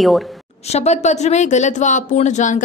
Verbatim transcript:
शपथ पत्र में गलत व अपूर्ण जानकारी